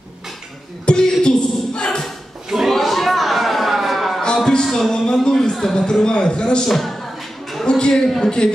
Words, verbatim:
Плинтус! Обычно ломанулись там, отрывают. Хорошо. Окей, окей.